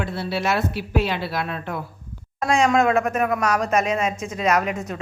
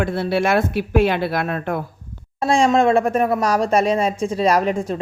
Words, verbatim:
പെടുന്നുണ്ട്. എല്ലാവരും സ്കിപ്പ് ചെയ്യാണ്ട് കാണണം കേട്ടോ. കാരണം നമ്മൾ വെള്ളപ്പത്തിനൊക്കെ മാവ് തലേന്ന് അരച്ചിട്ട് രാവിലെ എടുത്ത് ചുടുക.